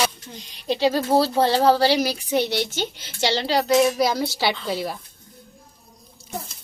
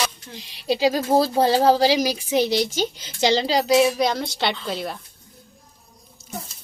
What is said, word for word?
एटा भी बहुत भल भाव में मिक्स हो जाइए। चलते अब आम स्टार्ट करवा।